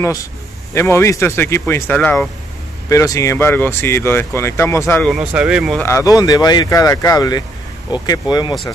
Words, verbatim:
Nos hemos visto este equipo instalado, pero sin embargo si lo desconectamos algo no sabemos a dónde va a ir cada cable o qué podemos hacer.